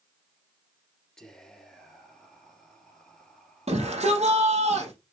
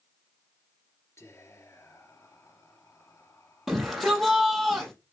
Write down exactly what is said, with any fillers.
Der... Come on!